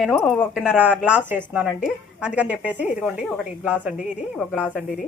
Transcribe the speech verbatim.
నేను ఒకటిన్నర గ్లాస్ చేస్తున్నానండి, అందుకని చెప్పేసి ఇదిగోండి ఒకటి గ్లాస్ అండి, ఇది ఒక గ్లాస్ అండి ఇది